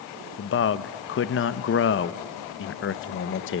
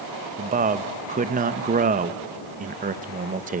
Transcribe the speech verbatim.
The bug could not grow in Earth normal tissue.